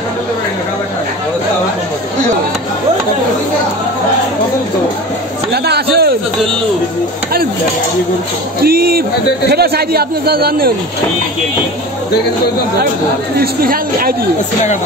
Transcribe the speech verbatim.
দাদা আসুন কি ফেরত আইডি আপনি যা জানেন স্পেশাল আইডি